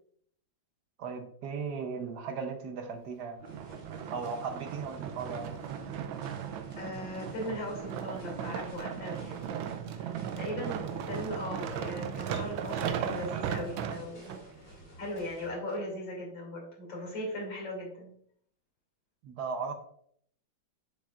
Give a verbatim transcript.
طيب ايه الحاجة اللي انت دخلتيها او حبيتيها وانت بتتفرجي عليها؟ آه فيلم الهوى سلطان، لو تعرفه أفلام تقريبا. فيلم اه كان شغل مصري لذيذ قوي كده حلو يعني، وأجواءه لذيذة جدا برضه، وتفاصيل الفيلم حلوة جدا. ده عربي؟